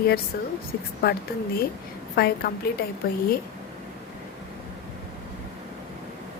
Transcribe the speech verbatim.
Years six పడుతుంది, five complete అయిపోయి.